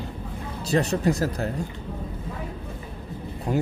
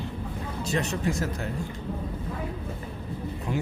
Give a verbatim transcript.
지하 쇼핑센터에